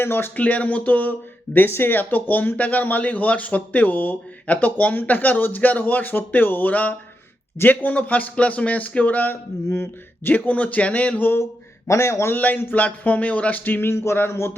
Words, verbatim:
অস্ট্রেলিয়ার মতো দেশে এত কম টাকার মালিক হওয়ার সত্ত্বেও, এত কম টাকা রোজগার হওয়ার সত্ত্বেও ওরা যে কোনো ফার্স্ট ক্লাস ম্যাচকে ওরা যে কোনো চ্যানেল হোক মানে অনলাইন প্ল্যাটফর্মে ওরা স্ট্রিমিং করার মতো